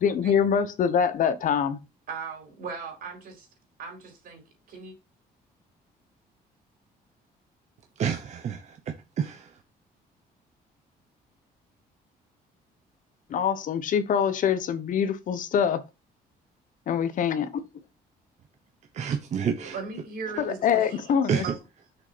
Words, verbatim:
Didn't hear most of that that time. Oh, uh, well, I'm just, I'm just thinking, can you? Awesome. She probably shared some beautiful stuff, and we can't. Let me hear. Excellent.